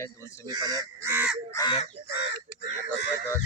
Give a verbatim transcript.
दोन semifinal final आणि आता